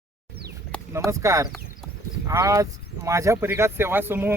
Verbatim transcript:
नमस्कार. आज माझ्या परिघात सेवा समूह